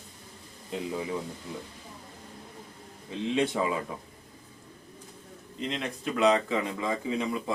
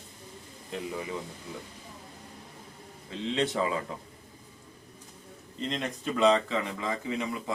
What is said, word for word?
യെല്ലോയിൽ വന്നിട്ടുള്ളത്. വലിയ ഷാളാട്ടോ. ഇനി നെക്സ്റ്റ് ബ്ലാക്ക് ആണ്. ബ്ലാക്ക് പിന്നെ നമ്മൾ